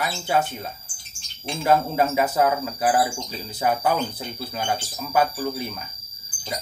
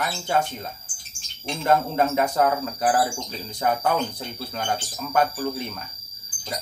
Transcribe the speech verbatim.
Pancasila, Undang-Undang Dasar Negara Republik Indonesia tahun seribu sembilan ratus empat puluh lima